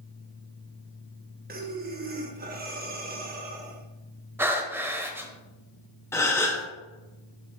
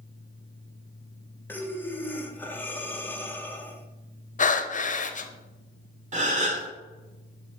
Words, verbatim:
(no speech)